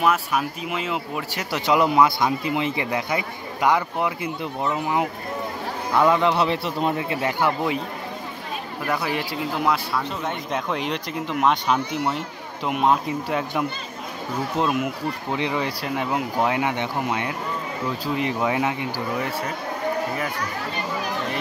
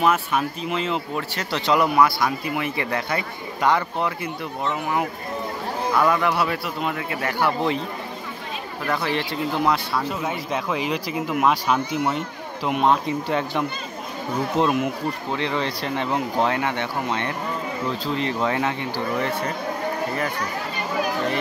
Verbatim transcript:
মা শান্তিময়ীও পড়ছে, তো চলো মা শান্তিময়ীকে দেখাই। তারপর কিন্তু বড় মাও আলাদাভাবে তো তোমাদেরকে দেখাবই। তো দেখো এই হচ্ছে কিন্তু মা শান্তি, গাইস দেখো এই হচ্ছে কিন্তু মা শান্তিময়ী। তো মা কিন্তু একদম রূপোর মুকুট পরে রয়েছেন এবং গয়না দেখো মায়ের প্রচুরই গয়না কিন্তু রয়েছে, ঠিক আছে।